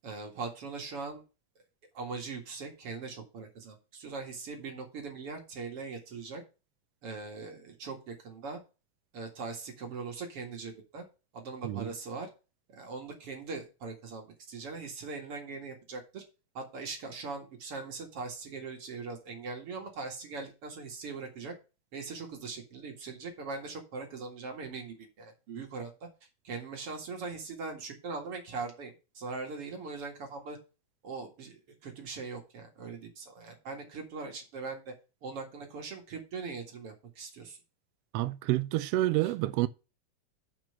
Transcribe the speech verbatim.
Ee, patrona şu an amacı yüksek. Kendi de çok para kazanmak istiyor. Zaten hisseye bir nokta yedi milyar T L yatıracak. Ee, çok yakında e, tahsisi kabul olursa kendi cebinden. Adamın Hı da hı. parası var. Yani onu da kendi para kazanmak isteyeceğine hissede elinden geleni yapacaktır. Hatta iş şu an yükselmesinin tahsisi geliyor diye biraz engelliyor ama tahsisi geldikten sonra hisseyi bırakacak. Ve hisse çok hızlı şekilde yükselecek ve ben de çok para kazanacağıma emin gibiyim yani. Büyük oranda. Kendime şans veriyorum. Zaten hisseyi daha düşükten aldım ve kârdayım. Zararda değilim. O yüzden kafamda o bir- kötü bir şey yok yani. Öyle diyeyim sana yani. Ben de kriptolar içinde ben de onun hakkında konuşuyorum. Kriptoya ne yatırım yapmak istiyorsun? Abi kripto şöyle bak onu